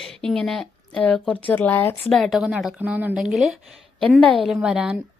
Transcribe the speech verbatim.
ഇങ്ങനെ കുറച്ച് റിലാക്സ്ഡ് ആയിട്ടൊക്കെ നടക്കണമെന്നുണ്ടെങ്കിൽ എന്തായാലും വരാൻ